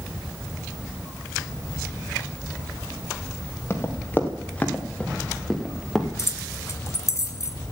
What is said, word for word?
(no speech)